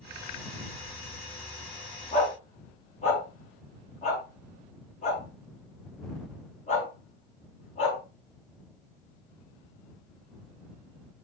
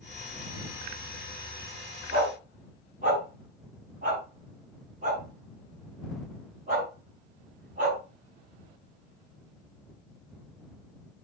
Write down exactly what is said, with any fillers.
(no speech)